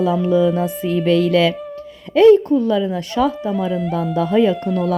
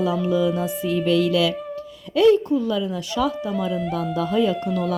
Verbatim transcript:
sağlamlığı nasip eyle. Ey kullarına şah damarından daha yakın olan